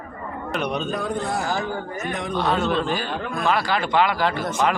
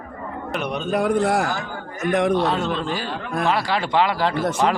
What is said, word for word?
வருது வருதுல இந்த வருது ஆள் வருது பாலக்காட்டு பாலக்காட்டு பால்